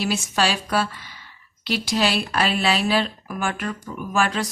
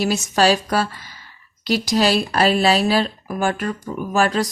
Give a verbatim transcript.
M S five का kit है, eyeliner, water water